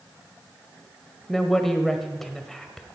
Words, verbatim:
Now what do you reckon can have happened?